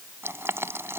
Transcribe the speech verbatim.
(no speech)